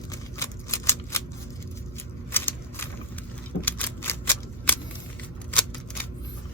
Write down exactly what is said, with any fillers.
(no speech)